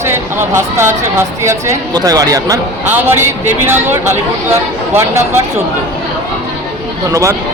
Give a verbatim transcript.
আমার ভাস্তা আছে, ভাস্তি আছে। কোথায় বাড়ি আপনার? আমার বাড়ি দেবীনগর, আলিপুরদুয়ার, ওয়ার্ড নাম্বার চোদ্দ। ধন্যবাদ।